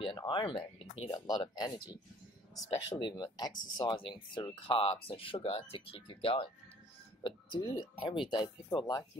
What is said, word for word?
An Ironman, you need a lot of energy, especially when exercising through carbs and sugar to keep you going. But do everyday people like you